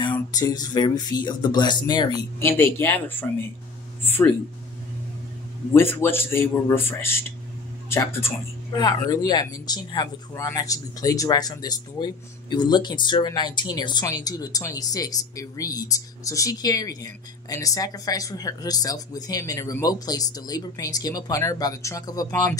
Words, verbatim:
down to his very feet of the Blessed Mary, and they gathered from it fruit, with which they were refreshed. Chapter twenty. Earlier I mentioned how the Quran actually plagiarized from this story. If we look in Surah nineteen, verse twenty-two to twenty-six, it reads, "So she carried him, and to sacrifice for her herself with him in a remote place, the labor pains came upon her by the trunk of a palm tree.